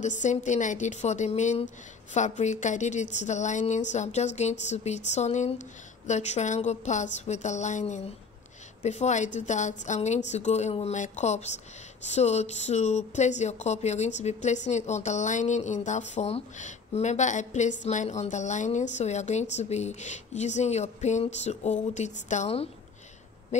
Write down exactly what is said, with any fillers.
The same thing I did for the main fabric, I did it to the lining, so I'm just going to be turning the triangle parts with the lining. Before I do that, I'm going to go in with my cups. So to place your cup, you're going to be placing it on the lining in that form. Remember, I placed mine on the lining, so you're going to be using your pin to hold it down.